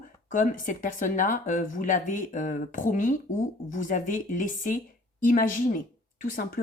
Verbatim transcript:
comme cette personne-là euh, vous l'avez euh, promis ou vous avez laissé imaginer, tout simplement.